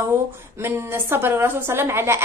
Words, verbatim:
من صبر الرسول صلى الله عليه وسلم على